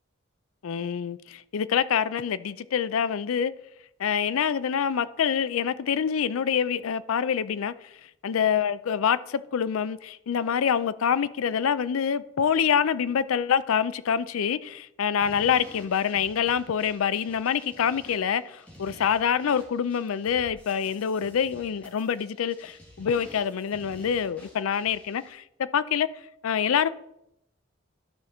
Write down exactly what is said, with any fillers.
ம். இதுக்கெல்லாம் காரணம் இந்த டிஜிட்டல் தான் வந்து அ என்ன ஆகுதுன்னா, மக்கள் எனக்கு தெரிஞ்சு என்னுடைய வி அ பார்வையில எப்படின்னா, அந்த க WhatsApp குழுமம், இந்த மாரி அவங்க காமிக்கிறதெல்லாம் வந்து போலியான பிம்பத்தெல்லாம் காமிச்சு, காமிச்சு அ நான் நல்லா இருக்கேன் பாரு, நான் எங்கெல்லாம் போறேன் பாரு, இந்த மாணிக்கு காமிக்கையில, ஒரு சாதாரண ஒரு குடும்பம் வந்து இப்ப எந்த ஒரு இதையும் ரொம்ப டிஜிட்டல் உபயோகிக்காத மனிதன் வந்து இப்ப நானே இருக்கேன்னா, இத பார்க்கையில அ எல்லாரும்